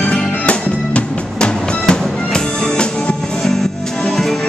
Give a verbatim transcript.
(no speech)